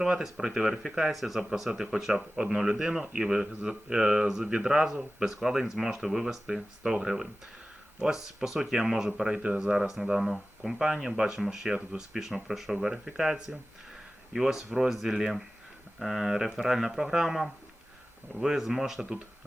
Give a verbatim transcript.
пройти верифікацію, запросити хоча б одну людину, і ви відразу без вкладень зможете вивести сто гривень. Ось, по суті, я можу перейти зараз на дану компанію. Бачимо, що я тут успішно пройшов верифікацію. І ось в розділі «Реферальна програма» ви зможете тут